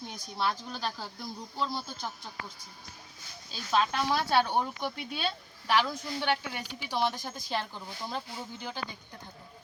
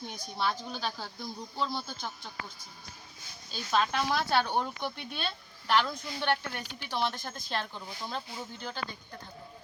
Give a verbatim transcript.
নিয়েছি। মাছগুলো দেখো একদম রূপোর মতো চকচক করছে। এই বাটা মাছ আর ওলকপি দিয়ে দারুণ সুন্দর একটা রেসিপি তোমাদের সাথে শেয়ার করব, তোমরা পুরো ভিডিওটা দেখতে থাকো।